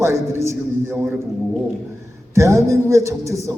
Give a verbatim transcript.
아이들이 지금 이 영화를 보고 대한민국의 정체성,